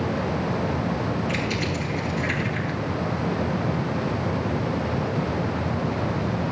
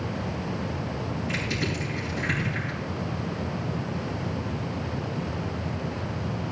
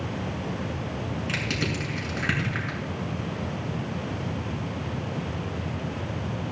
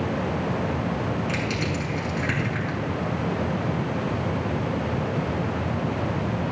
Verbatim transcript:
(no speech)